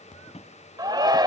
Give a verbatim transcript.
(no speech)